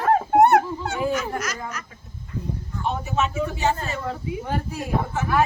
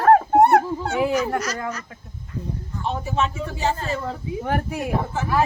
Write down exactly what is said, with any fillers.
ए नको यावर पटकन. अहो ते वाटीचं बी असं आहे वरती वरती